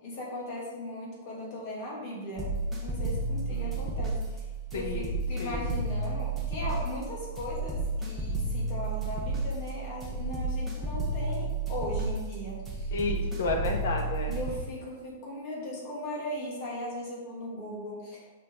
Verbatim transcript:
Isso acontece muito quando eu tô lendo a Bíblia. Não sei se contigo acontece. Eu fico imaginando que há muitas coisas que citam ali na Bíblia, né? A gente não tem hoje em dia. Isso, é verdade, né? E eu fico, fico, meu Deus, como era isso? Aí às vezes eu vou no Google,